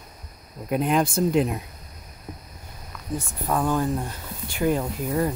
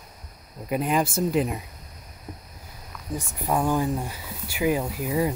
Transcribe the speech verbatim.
we're going to have some dinner. Just following the trail here.